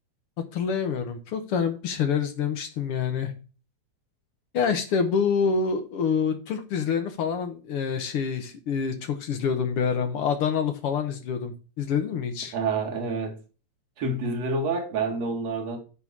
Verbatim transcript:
Hatırlayamıyorum. Çok da hani bir şeyler izlemiştim yani. Ya işte bu e, Türk dizilerini falan e, şey e, çok izliyordum bir ara ama Adanalı falan izliyordum. İzledin mi hiç? Ha, evet. Türk dizileri olarak ben de onlardan.